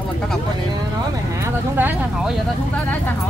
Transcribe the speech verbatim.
Mình có đọc qua niệm. Nói mày hạ tao xuống đá xã hội, giờ tao xuống đá đá xã hội.